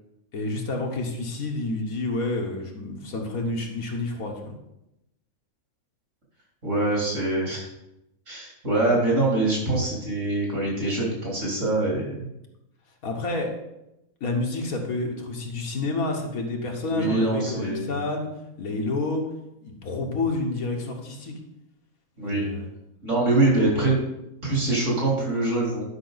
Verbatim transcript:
Et juste avant qu'elle se suicide, il lui dit, ouais, euh, je- ça me ferait ni ch- ni chaud ni froid, tu vois. Ouais, c'est. Ouais, mais non, mais je pense que c'était quand il était jeune, il pensait ça. Et... Après, la musique, ça peut être aussi du cinéma, ça peut être des personnages. Oui, Regarde non, avec c'est. Orelsan, Laylo, ils proposent une direction artistique. Oui. Euh, Non, mais oui, mais après, plus c'est choquant, plus les gens ils vont